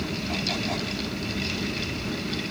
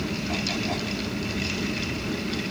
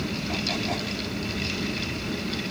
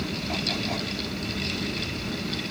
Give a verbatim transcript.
(no speech)